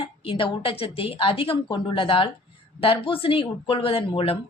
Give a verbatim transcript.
இந்த ஊட்டச்சத்தை அதிகம் கொண்டுள்ளதால் தர்பூசணி உட்கொள்வதன் மூலம்